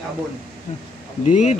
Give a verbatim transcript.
Abon. Di